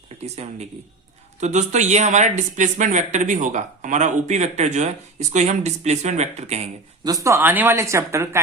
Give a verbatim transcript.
सैंतीस डिग्री। तो दोस्तों ये हमारा डिस्प्लेसमेंट वेक्टर भी होगा, हमारा ओपी वेक्टर जो है इसको ही हम डिस्प्लेसमेंट वेक्टर कहेंगे। दोस्तों आने वाले चैप्टर